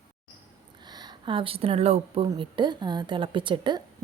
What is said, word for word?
ആവശ്യത്തിനുള്ള ഉപ്പും ഇട്ട് തിളപ്പിച്ചിട്ട്